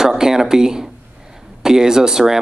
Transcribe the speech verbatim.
truck canopy, piezo ceramic